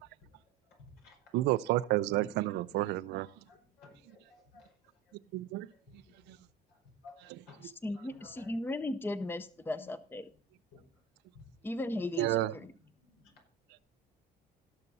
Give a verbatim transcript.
Who the fuck has that kind of a forehead, bro? See, you- see, you really did miss the best update. Even Hades. Yeah.